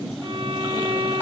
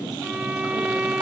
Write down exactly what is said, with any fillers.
(no speech)